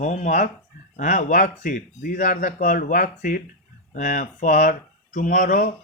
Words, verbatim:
homework uh, worksheet. These are the called worksheet uh, for tomorrow